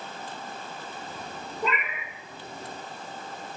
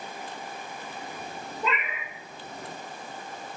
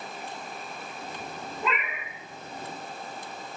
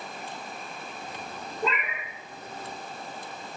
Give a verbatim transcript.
(no speech)